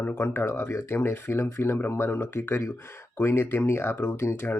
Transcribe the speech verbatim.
કંટાળો આવ્યો. તેમણે ફિલ્મ ફિલ્મ રમવાનું નક્કી કર્યું. કોઈને તેમની આ પ્રવૃત્તિની જાણ